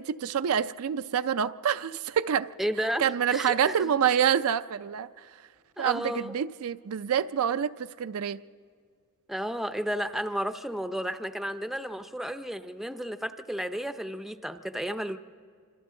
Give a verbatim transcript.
انت بتشربي ايس كريم بالسفن اب بس كان ايه ده؟ كان من الحاجات المميزه في ال... عند اه جدتي بالذات، بقولك في اسكندريه. اه ايه ده؟ لا انا ما اعرفش الموضوع ده. احنا كان عندنا اللي مشهور قوي يعني بينزل نفرتك العيديه في اللوليتا، كانت ايام اللوليتا.